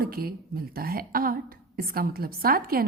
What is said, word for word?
के मिलता है आठ। इसका मतलब सात के